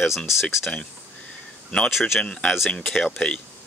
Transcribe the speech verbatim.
two thousand sixteen. Nitrogen as in cowpea.